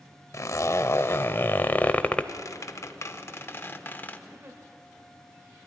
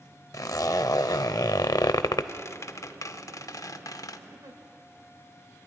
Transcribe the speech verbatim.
(no speech)